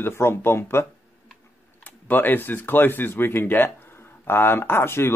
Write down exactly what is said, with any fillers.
the front bumper, but it's as close as we can get. Um, actually